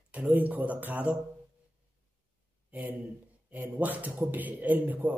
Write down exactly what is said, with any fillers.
talooyinkooda qaado een een waqti ku bixi cilmi ku